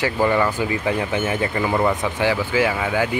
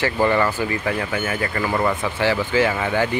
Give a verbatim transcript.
Cek boleh langsung ditanya-tanya aja ke nomor WhatsApp saya bosku yang ada di